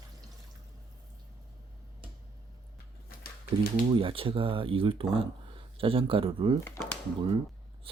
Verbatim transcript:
그리고 야채가 익을 동안 짜장가루를 물